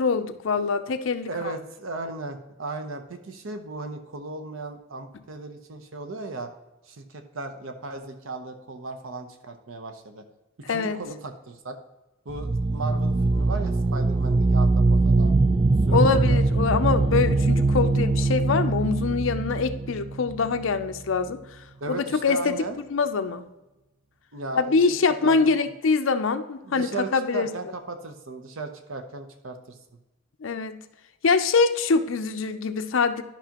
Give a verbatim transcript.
olduk vallahi tek elli kaldık. Evet, aynen, aynen. Peki şey bu hani kolu olmayan amputeler için şey oluyor ya şirketler yapay zekalı kollar falan çıkartmaya başladı. Üçüncü kolu Evet. taktırsak bu Marvel filmi var ya Spider-Man'deki Ahtapot adam sürdürüyor. Olabilir, olabilir ama böyle üçüncü kol diye bir şey var mı? Omzunun yanına ek bir kol daha gelmesi lazım. O da Evet çok işte estetik aynen. durmaz ama. Ha, Ya bir iş yapman şirketler gerektiği zaman hani dışarı çıkarken takabilirsin. kapatırsın, dışarı çıkarken çıkartırsın. Evet. Ya şey çok üzücü gibi Sadık.